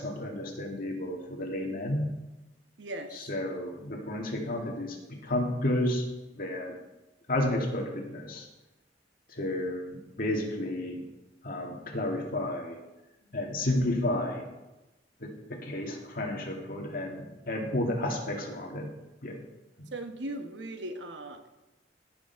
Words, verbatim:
it's not understandable for the layman. Yes. So the forensic accountant is become goes there as an expert witness to basically um, clarify and simplify the, the case, financial report, and, and all the aspects around it. Yeah. So you really are